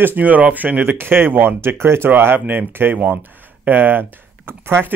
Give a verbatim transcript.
This newer option is the K one, the creator I have named K one, and practically